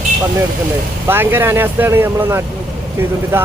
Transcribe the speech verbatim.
പന്നിയെടുക്കുന്നത്. ഭയങ്കര അനാസ്ഥയാണ് നമ്മളെ നാട്ടിൽ ചെയ്തുകൊണ്ട്.